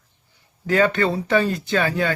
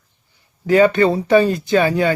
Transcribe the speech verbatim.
내 앞에 온 땅이 있지 아니하니